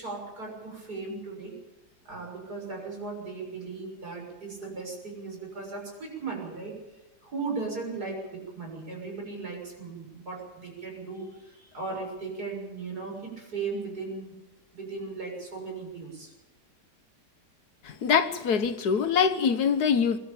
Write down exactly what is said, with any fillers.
shortcut to fame today, uh, because that is what they believe that is the best thing, is because that's quick money, right? Who doesn't like quick money? Everybody likes mm, what they can do, or if they can, you know, hit fame within within like so many views. That's very true. Like even the you